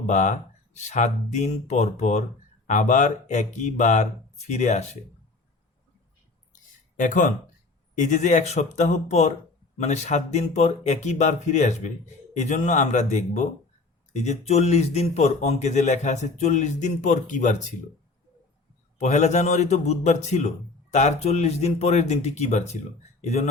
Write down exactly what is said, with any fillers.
বা সাত দিন পর পর আবার একই বার ফিরে আসে। এখন এই যে যে এক সপ্তাহ পর মানে সাত দিন পর একই বার ফিরে আসবে, এই জন্য আমরা দেখব এই যে চল্লিশ দিন পর অঙ্কে যে লেখা আছে চল্লিশ দিন পর কি বার ছিল। পহেলা জানুয়ারি তো বুধবার ছিল, তার চল্লিশ দিন পরের দিনটি কি বার ছিল, এই জন্য